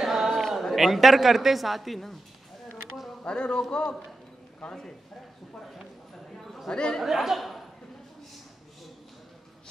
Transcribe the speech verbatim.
Enter करते साथ ही ना। अरे रोको, कहाँ से? अरे